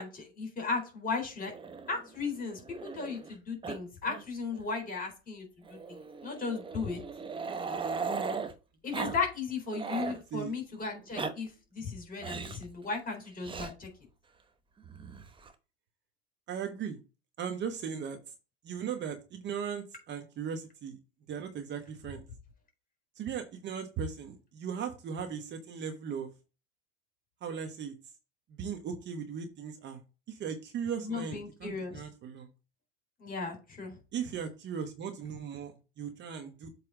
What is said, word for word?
and che- if you ask why should I ask reasons, people tell you to do things. Ask reasons why they're asking you to do things. Not just do it. If it's that easy for you for See, me to go and check if this is red and this is blue, why can't you just go and check it? I agree. I'm just saying that you know that ignorance and curiosity they are not exactly friends. To be an ignorant person, you have to have a certain level of how will I say it, being okay with the way things are. If you're a curious Not mind, being you can't be curious. ignorant for long. Yeah, true. If you're curious, you want to know more, you try and do.